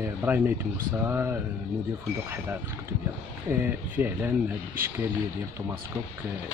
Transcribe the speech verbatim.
براين نايت موسى مدير فندق حدائق الكتبية. فعلا هذه الاشكاليه ديال توماس كوك